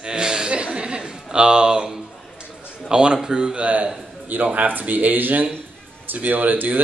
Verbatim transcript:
And um, I want to prove that you don't have to be Asian to be able to do this.